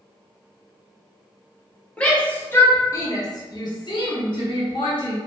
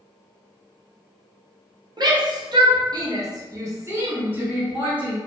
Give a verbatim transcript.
Mister Penis, you seem to be pointing